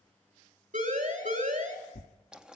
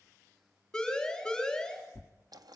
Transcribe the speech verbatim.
(no speech)